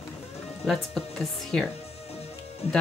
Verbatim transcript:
Let's put this here.